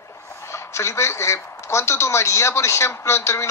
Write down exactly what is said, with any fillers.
Felipe, eh, ¿cuánto tomaría, por ejemplo, en términos